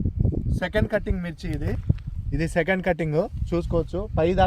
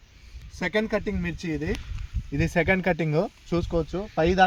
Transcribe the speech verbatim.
Second cutting మిర్చి ఇది ఇది సెకండ్ కటింగ్ చూసుకోవచ్చు. పై